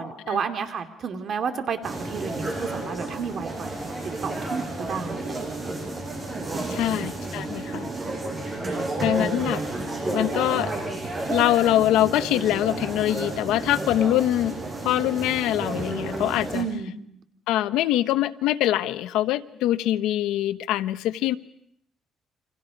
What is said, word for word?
แต่ว่าอันเนี้ยค่ะ ถึงแม้ว่าจะไปต่างประเทศ อะไรอย่างเงี้ย ก็คือสามารถแบบถ้ามี Wi-Fi ติดต่อที่ไหนก็ได้ ใช่ ใช่ค่ะ ดังนั้นแบบมันก็ เรา เรา เราก็ชินแล้วกับเทคโนโลยี แต่ว่าถ้าคนรุ่นพ่อรุ่นแม่เรา อย่างเงี้ย เขาอาจจะ อืม เอ่อ ไม่มีก็ไม่ ไม่เป็นไร เขาก็ดูทีวี อ่านหนังสือพิมพ์